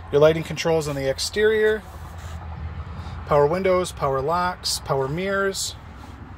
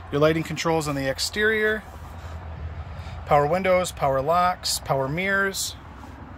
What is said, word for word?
Your lighting controls on the exterior, power windows, power locks, power mirrors.